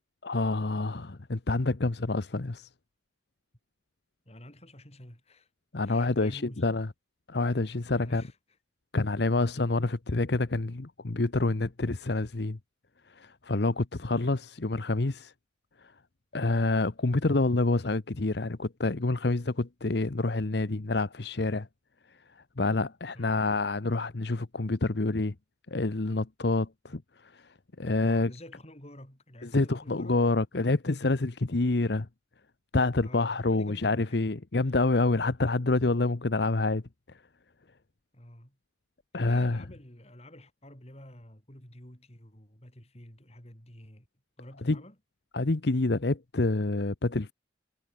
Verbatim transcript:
اه انت عندك كام سنة اصلا يس؟ يعني عندي خمسة وعشرين سنة. انا واحد وعشرين عجوز. سنة. انا واحد وعشرين سنة اه. كان كان على ايامي اصلا وانا في ابتدائي كده كان الكمبيوتر والنت لسه نازلين. فاللي هو كنت تخلص يوم الخميس. آه الكمبيوتر ده والله بوظ حاجات كتير، يعني كنت يوم الخميس ده كنت إيه نروح النادي نلعب في الشارع. بقى لا احنا هنروح نشوف الكمبيوتر بيقول ايه. النطاط. آه ازاي تخنق جارك؟ لعبت ازاي ازاي تخنق تخنق جارك؟ جارك، لعبت السلاسل كتيرة بتاعة اه البحر اللعبة دي ومش جامدة أوي. عارف ايه، جامدة اوي اوي حتى لحد دلوقتي والله ممكن العبها عادي. اه. والألعاب آه ال- ألعاب الحرب اللي بقى كول اوف ديوتي وباتل فيلد والحاجات دي، جربت اديك تلعبها؟ اديك جديدة لعبت باتل